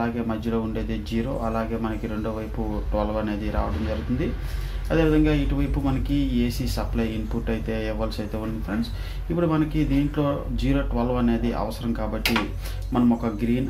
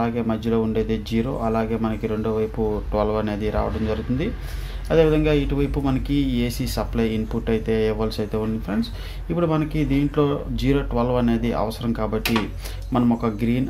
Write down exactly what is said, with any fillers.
అలాగే మధ్యలో ఉండేది జీరో, అలాగే మనకి రెండో వైపు ట్వెల్వ్ అనేది రావడం జరుగుతుంది. అదేవిధంగా ఇటువైపు మనకి ఏసీ సప్లై ఇన్పుట్ అయితే ఇవ్వాల్సి అయితే ఉంది ఫ్రెండ్స్. ఇప్పుడు మనకి దీంట్లో జీరో ట్వెల్వ్ అనేది అవసరం కాబట్టి మనం ఒక గ్రీన్